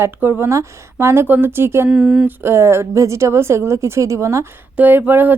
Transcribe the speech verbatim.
Add করব না, মানে কোনো চিকেন ভেজিটেবলস এগুলো কিছুই দিব না। তো এরপরে